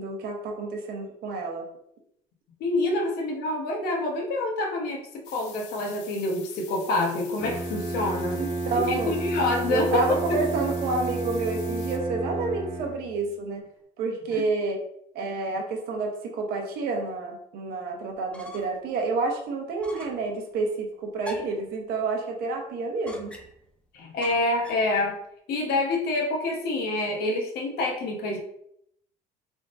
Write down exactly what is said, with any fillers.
do que tá acontecendo com ela. Menina, você me deu uma boa ideia. Vou bem perguntar pra minha psicóloga se ela já atendeu um psicopata e como é que funciona. Então, fiquei curiosa. Eu tava conversando com um amigo meu esses dias exatamente sobre isso, né? Porque é, a questão da psicopatia na, na, tratada na terapia, eu acho que não tem um remédio específico pra eles. Então, eu acho que é terapia mesmo. É, é. E deve ter, porque assim, é, eles têm técnicas